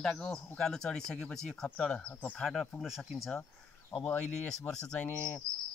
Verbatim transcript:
गड्डाको उकालो चढिसकेपछि यो खप्तडको फाँटमा पुग्न सकिन्छ। अब अहिले यस वर्ष चाहिँ नि